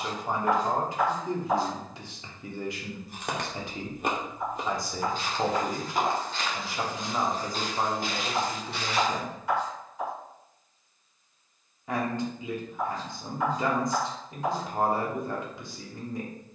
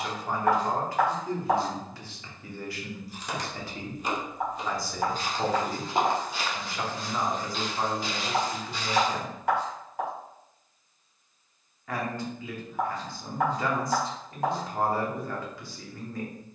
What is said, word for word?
will find it hard to give you this accusation, Etty, I say, hotly, and shutting her mouth as if I would never speak to her again. And little Handsome danced into the parlour without perceiving me.